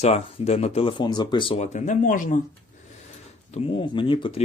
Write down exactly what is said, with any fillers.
Ця, де на телефон записувати не можна, тому мені потрібно